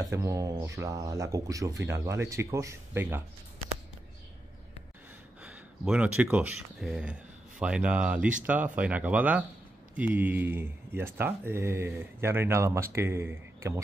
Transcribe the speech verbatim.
Hacemos la, la conclusión final, ¿vale, chicos? Venga. Bueno, chicos, eh, faena lista, faena acabada y ya está. Eh, ya no hay nada más que, que mostrar.